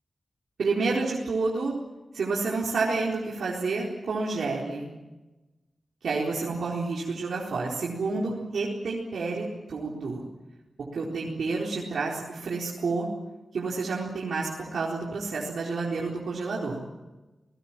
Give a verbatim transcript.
Primeiro de tudo, se você não sabe ainda o que fazer, congele, que aí você não corre o risco de jogar fora. Segundo, retempere tudo, porque o tempero te traz o frescor que você já não tem mais por causa do processo da geladeira ou do congelador.